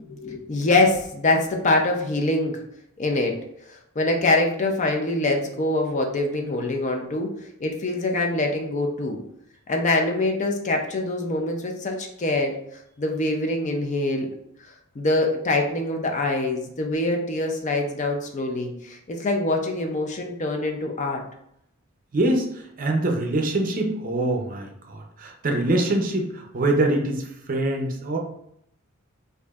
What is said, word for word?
Yes, that's the part of healing in it. When a character finally lets go of what they've been holding on to, it feels like I'm letting go too. And the animators capture those moments with such care, the wavering inhale, the tightening of the eyes, the way a tear slides down slowly. It's like watching emotion turn into art. Yes, and the relationship, oh my god. The relationship, whether it is friends or